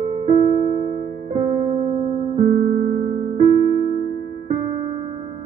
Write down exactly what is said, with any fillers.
(no speech)